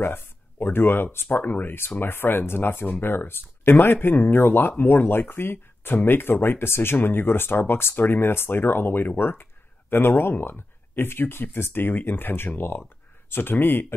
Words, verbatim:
breath, or do a Spartan race with my friends and not feel embarrassed. In my opinion, you're a lot more likely to make the right decision when you go to Starbucks thirty minutes later on the way to work than the wrong one if you keep this daily intention log. So to me,